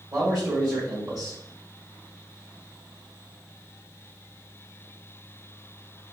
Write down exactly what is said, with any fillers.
Flower stories are endless.